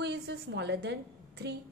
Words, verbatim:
is smaller than three.